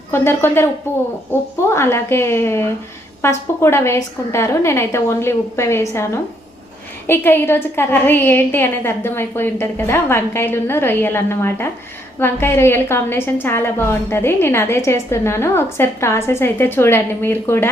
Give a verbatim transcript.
కొందరు కొందరు ఉప్పు ఉప్పు అలాగే పసుపు కూడా వేసుకుంటారు. నేనైతే ఓన్లీ ఉప్పే వేసాను. ఇక ఈరోజు కర్రీ ఏంటి అనేది అర్థమైపోయి ఉంటుంది కదా, వంకాయలున్న రొయ్యలు అన్నమాట. వంకాయ రొయ్యల కాంబినేషన్ చాలా బాగుంటుంది. నేను అదే చేస్తున్నాను. ఒకసారి ప్రాసెస్ అయితే చూడండి మీరు కూడా.